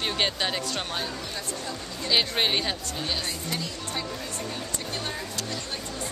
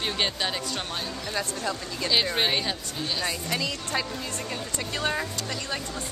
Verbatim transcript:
You get that extra mile. And that's been helping you get it. It really right? helps me, yes. Nice. Any type of music in particular that you like to listen to?